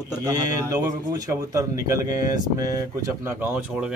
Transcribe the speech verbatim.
ये लोगों के कुछ कबूतर निकल गए हैं, इसमें कुछ अपना गांव छोड़ गए।